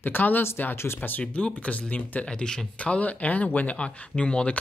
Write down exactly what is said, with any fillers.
The colors that I choose Pacific Blue because limited edition color, and when there are new model